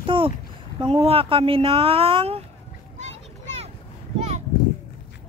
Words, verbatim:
Ito, manguha kami ng